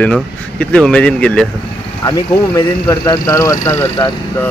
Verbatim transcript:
न्हू कितली उमेदीन गेल्ली आसा? आमी खूब उमेदीन करतात, दर वर्सा करतात.